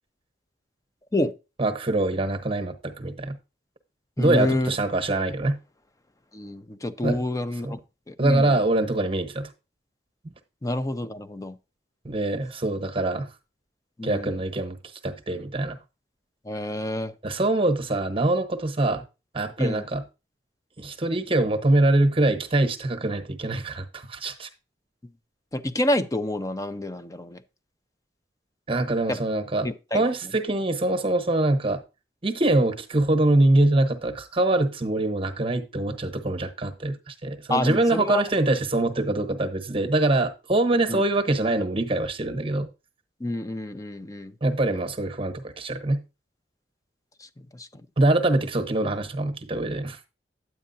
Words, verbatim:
ほワークフローいらなくない全くみたいな。う。どういうアウトプットしへえ。たのかは知らないけどね。うん、じゃあどだ、うやるんだろそうって。う。だから、俺のところに見に来たと。なるほど、なるほど。で、そう、だから、ケラ君うん。の意見も聞きたくて、みたいな。へえ。だそう思うとさ、なおのことさ、あやっぱうん。りなんか、人に意見を求められるくらい期待値高くないといけないかなと思っちゃって。いけないと思うのはなんでなんだろうね。なんかでもやっぱそのなんか、絶対本質的にそもそもそのなんか、意見を聞くほどの人間じゃなかったら関わるつもりもなくないって思っちゃうところも若干あったりとかして、そのあ、で自分がもそれは、他の人に対してそう思ってるかどうかとは別で、だから、おおむねうん、そういうわけじゃないのも理解はしてるんだけど、うんうんうんうん。やっぱりまあそういう不安とか来ちゃうよね。確かに確かに。で、改めてそう昨日の話とかも聞いた上で、